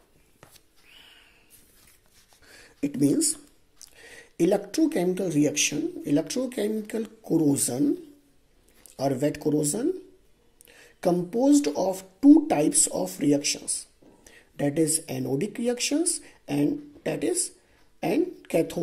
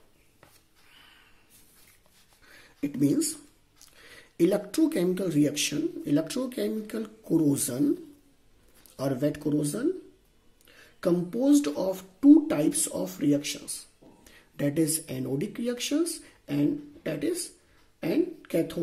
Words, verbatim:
It means electrochemical reaction, electrochemical corrosion or wet corrosion composed of two types of reactions, that is anodic reactions and that is and cathode